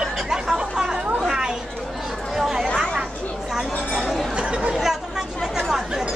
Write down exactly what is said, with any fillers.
แล้วเขาก็ถ่ายลงไหนล่ะสาลีเราต้องนั่งคิดไว้ตลอดเลย